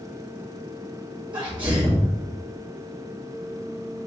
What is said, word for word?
(no speech)